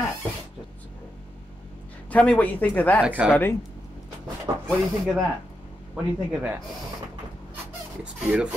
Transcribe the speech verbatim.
Tell me what you think of that, okay. Scotty. What do you think of that? What do you think of that? It's beautiful.